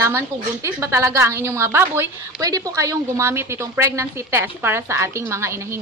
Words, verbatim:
Naman kung buntis ba talaga ang inyong mga baboy, pwede po kayong gumamit nitong pregnancy test para sa ating mga inahing